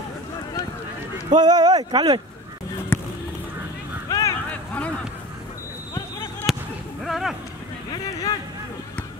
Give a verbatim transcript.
Oi, oi, oi, calma aí.